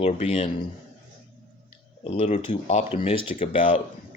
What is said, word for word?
are being a little too optimistic about